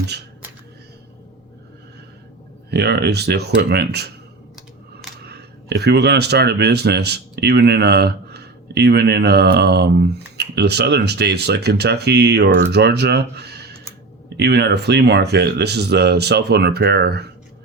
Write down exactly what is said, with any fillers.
Here is the equipment. If you were going to start a business, even in a, even in a, um, the southern states like Kentucky or Georgia, even at a flea market, this is the cell phone repair